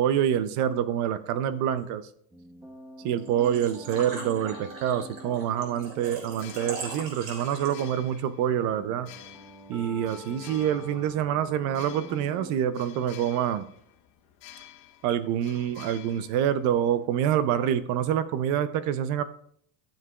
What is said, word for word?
pollo y el cerdo, como de las carnes blancas. Sí, el pollo, el cerdo, el pescado, soy como más amante, amante de eso. Sí, entre semana suelo comer mucho pollo, la verdad. Y así, si el fin de semana se me da la oportunidad, si de pronto me coma algún, algún cerdo o comidas al barril. ¿Conoces las comidas estas que se hacen a